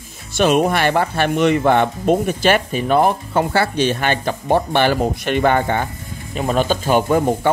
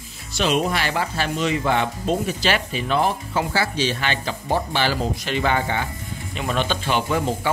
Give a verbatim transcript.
Sở hữu hai bass hai mươi và bốn cái chép thì nó không khác gì hai cặp Boss ba không một Series ba cả, nhưng mà nó tích hợp với một cấu